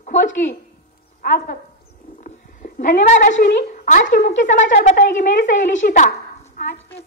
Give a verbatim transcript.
खोज की आज तक। धन्यवाद अश्विनी। आज के मुख्य समाचार बताएगी मेरी सहेली शीता। आज के